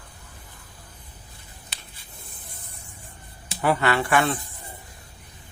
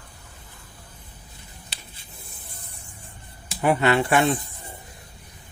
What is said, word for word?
เอาหางคัน